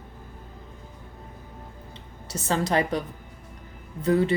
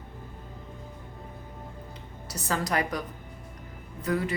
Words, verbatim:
to some type of voodoo